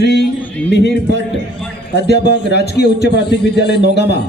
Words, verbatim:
श्री मिहिर भट्ट अध्यापक राजकीय उच्च प्राथमिक विद्यालय नौगामा।